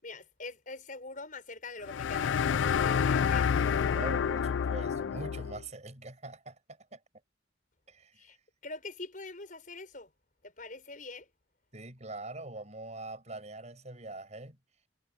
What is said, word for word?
Mira, es, es seguro más cerca de lo que me queda. Por supuesto, mucho más cerca. Creo que sí podemos hacer eso. ¿Te parece bien? Sí, claro, vamos a planear ese viaje